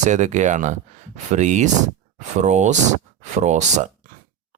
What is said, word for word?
ഏതൊക്കെയാണ്? Freeze, ഫ്രോസ്, frozen.